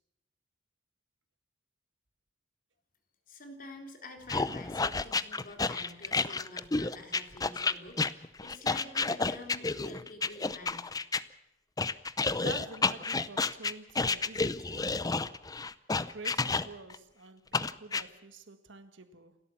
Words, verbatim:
Sometimes I find myself thinking about characters long after I have finished the book. It's like the real material keeping alive. That's the magic of storytelling, isn't it? It creates worlds and people that feel so tangible.